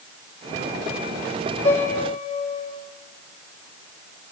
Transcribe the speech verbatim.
(no speech)